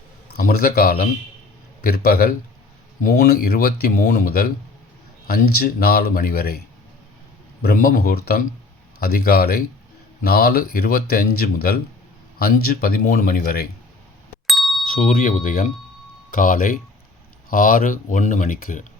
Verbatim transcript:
அமிர்த காலம் பிற்பகல் மூணு இருபத்தி மூணு முதல் அஞ்சு நாலு மணி வரை. பிரம்ம முகூர்த்தம் அதிகாலை நாலு இருபத்தி அஞ்சு முதல் அஞ்சு பதிமூணு மணி வரை. சூரிய உதயம் காலை ஆறு ஒன்று மணிக்கு.